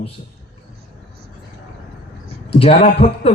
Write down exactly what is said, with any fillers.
ज्याला फक्त